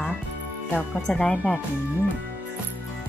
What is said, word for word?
เราก็จะได้แบบนี้